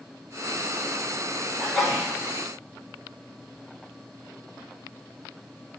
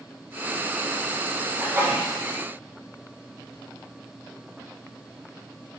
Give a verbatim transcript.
(no speech)